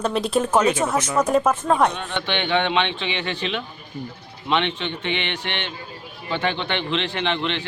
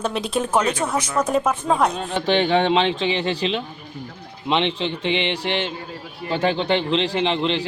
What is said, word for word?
Medical college ও হাসপাতালে পাঠানো হয়। তো এখানে মানিকচকে এসেছিল, মানিকচক থেকে এসে কোথায় কোথায় ঘুরেছে না ঘুরেছে